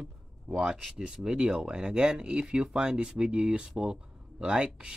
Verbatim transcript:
watch this video. And again, if you find this video useful, like,